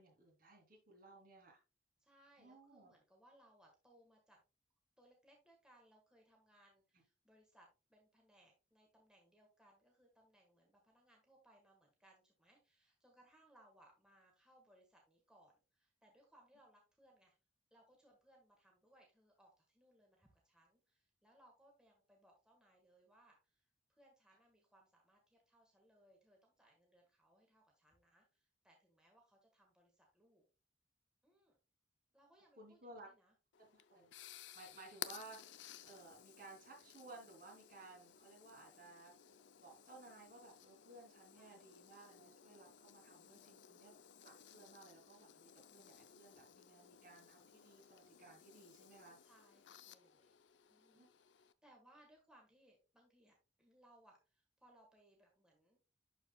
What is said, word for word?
อย่างอื่นได้อย่างที่คุณเล่าเนี่ยค่ะใช่อ้อแล้วคือเหมือนกับว่าเราอะโตมาจากตัวเล็กๆด้วยกันเราเคยทำงานค่ะบริษัทเป็นแผนกในตำแหน่งเดียวกันก็คือตำแหน่งเหมือนแบบพนักงานทั่วไปมาเหมือนกันถูกไหมจนกระทั่งเราอะมาเข้าบริษัทนี้ก่อนแต่ด้วยความที่เรารักเพื่อนไงเราก็ชวนเพื่อนมาทำด้วยเธอออกจากที่นู่นเลยมาทำกับฉันแล้วเราก็ไปยังไปบอกเจ้านายเลยว่าเพื่อนฉันน่ะมีความสามารถเทียบเท่าฉันเลยเธอต้องจ่ายเงินเดือนเขาให้เท่ากับฉันนะแต่ถึงแม้ว่าเขาจะทำบริษัทลูกอืม เราก็ยังไปคุณพูดอย่างนี้นี่ก็รักเลยนะเพื่อนมากเลยหมายหมายถึงว่าเอ่อมีการชักชวนหรือว่ามีการเขาเรียกว่าอาจจะบอกเจ้านายว่าแบบเออเพื่อนฉันเนี่ยดีมากเลยนะช่วยรับเข้ามาทำด้วยจริงคุณเนี่ยรักเพื่อนมากเลยแล้วก็หวังดีกับเพื่อนอยากให้เพื่อนแบบมีงานมีการทำที่ดีสวัสดิการที่ดีใช่ไหมคะใช่ค่ะใช่เลยอืมแต่ว่าด้วยความที่บางทีอะเราอะพอเราไปแบบเหมือน